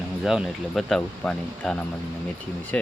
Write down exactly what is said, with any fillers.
હું જાઉં ને એટલે બતાવું પાણી ધાણા મળીને મેથીની છે